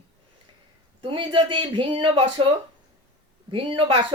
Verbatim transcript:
তুমি যদি ভিন্ন বসো ভিন্ন বাস